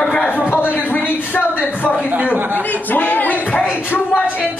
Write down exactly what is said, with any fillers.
Democrats, Republicans, we need something fucking new. We, we pay too much in